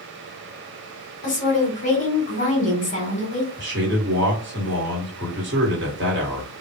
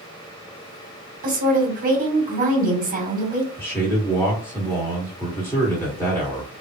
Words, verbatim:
A sort of grating, grinding sound awaited. Shaded walks and lawns were deserted at that hour.